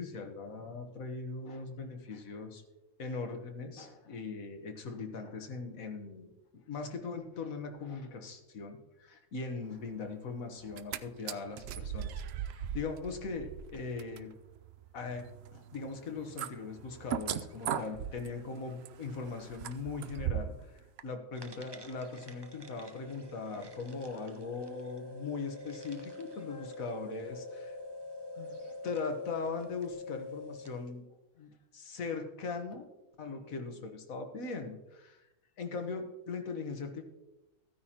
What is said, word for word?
ha traído unos beneficios enormes y exorbitantes en, en, más que todo en torno a la comunicación y en brindar información apropiada a las personas. Digamos que, eh, eh, digamos que los anteriores buscadores como tal tenían como información muy general. La, pregunta, la persona intentaba preguntar como algo muy específico, pues los buscadores trataban de buscar información cercana a lo que el usuario estaba pidiendo. En cambio, la inteligencia artificial